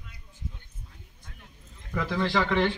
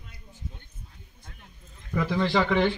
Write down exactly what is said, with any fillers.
Prathamesh आकडेश